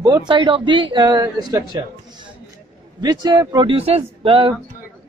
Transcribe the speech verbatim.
both side of the uh, structure, which uh, produces the